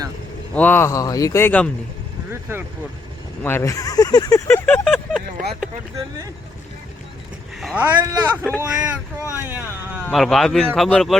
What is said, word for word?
વાહ એ કઈ ગામની? વિઠ્ઠલપુર. મારે વાત કરજો ને. હાલા હું આયા તો આયા. મારા ભાભીને ખબર પડી